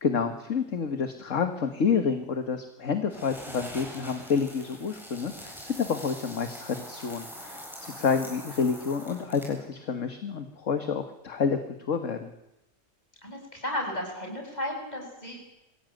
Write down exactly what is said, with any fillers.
Genau, viele Dinge wie das Tragen von Eheringen oder das Händefalten beim Beten haben religiöse Ursprünge, sind aber heute meist Tradition. Sie zeigen, wie Religion und Alltag sich vermischen und Bräuche auch Teil der Kultur werden. Alles klar, also das Händefalten, das sieht